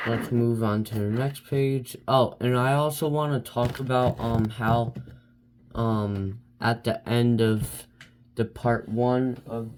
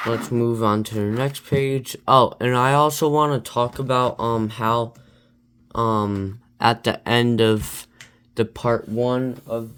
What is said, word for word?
let's move on to the next page. Oh, and I also want to talk about um how um at the end of the part one of